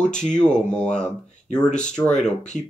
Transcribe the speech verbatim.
Woe to you, O Moab! You are destroyed, O people